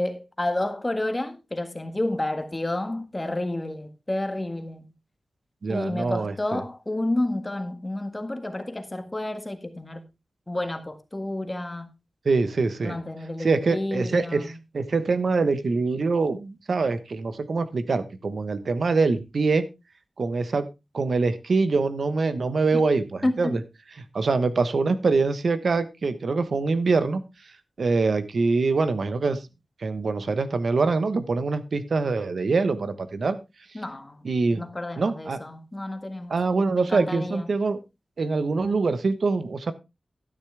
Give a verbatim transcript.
eh, a dos por hora, pero sentí un vértigo terrible, terrible. Ya, Y me no, este, costó un montón, un montón, porque aparte hay que hacer fuerza, hay que tener buena postura, sí, sí, sí. mantener el Sí, es que ese, es, equilibrio. ese tema del equilibrio, ¿sabes? Que no sé cómo explicarte, como en el tema del pie, con esa, con el esquí, yo no me, no me veo ahí, pues, ¿entiendes? O sea, me pasó una experiencia acá que creo que fue un invierno. Eh, aquí, bueno, imagino que, es- que en Buenos Aires también lo harán, ¿no? Que ponen unas pistas de, de hielo para patinar. No, nos Y, perdemos ¿no? de Ah, eso. No, no tenemos. ah, bueno, Me no sé, aquí en encantaría. Santiago, en algunos lugarcitos, o sea,